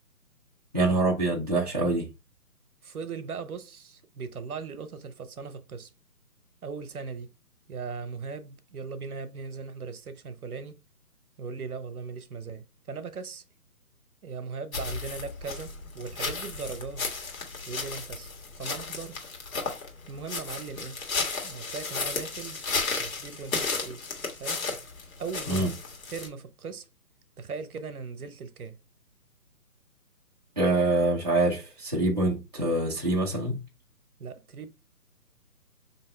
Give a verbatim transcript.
يا نهار ابيض، دي وحشه قوي دي. فضل بقى بص بيطلع لي القطط الفطسانه في القسم اول سنه دي. يا مهاب يلا بينا يا ابني ننزل نحضر السكشن الفلاني، يقول لي لا والله ماليش مزاج، فانا بكسل. يا مهاب عندنا لاب كذا والحاجات دي بدرجات، يقول لي لا مكسل فما احضر. المهم يا معلم ايه، انا شايف ان انا داخل تسجيل وانت فاهم. اول امم ترم في القسم تخيل كده انا نزلت الكام؟ آه مش عارف، ثلاثة فاصلة ثلاثة مثلا. لا تريب.